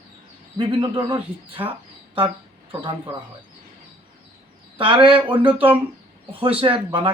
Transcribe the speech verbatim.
বিভিন্ন ধৰণৰ শিক্ষা তাত প্ৰদান কৰা হয়। তাৰে অন্যতম হৈছে বানাক